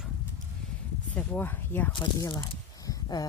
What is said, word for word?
Всього я ходила